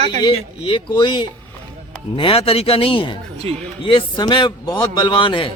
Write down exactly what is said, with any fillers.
ये ये कोई नया तरीका नहीं है, ये समय बहुत बलवान है।